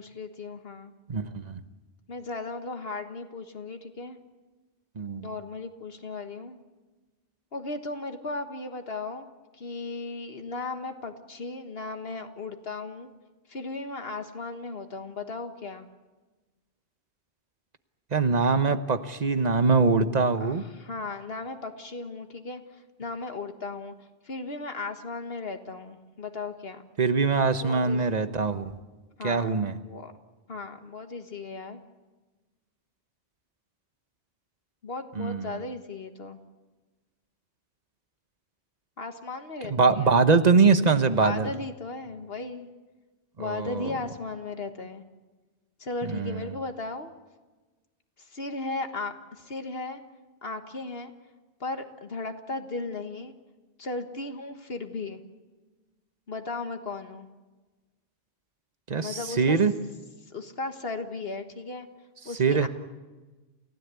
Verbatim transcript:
पूछ लेती हूँ, हाँ। हम्म। मैं ज्यादा मतलब हार्ड नहीं पूछूंगी, ठीक है। हम्म। नॉर्मली पूछने वाली हूँ। ओके, तो मेरे को आप ये बताओ कि ना मैं पक्षी ना मैं उड़ता हूँ, फिर भी मैं आसमान में होता हूँ, बताओ क्या। यार, ना मैं पक्षी ना मैं उड़ता हूँ। हाँ, ना मैं पक्षी हूँ, ठीक है। ना मैं उड़ता हूँ, फिर भी मैं आसमान में रहता हूँ, बताओ क्या। फिर भी मैं बहुत आसमान में इजी। रहता हूँ। क्या हूँ हाँ मैं? वो हाँ, बहुत इजी है यार। बहुत बहुत ज्यादा हम्म। इजी है तो। आसमान में रहता बा, हूँ यार। बादल तो नहीं है इसका आंसर? बादल? बादल ही तो है वही। बादल ही ओ। आसमान में रहता है। चलो ठीक है, मेरे हम्म। को बताओ। सिर है आ, सिर है, आंखें हैं, पर धड़कता दिल नहीं, चलती हूँ फिर भी, बताओ मैं कौन हूँ। क्या मतलब उसका सिर? स- उसका सर भी है, ठीक है। उसकी सिर आ-